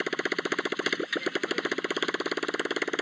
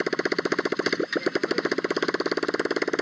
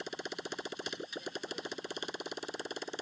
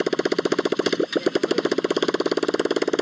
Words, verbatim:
(no speech)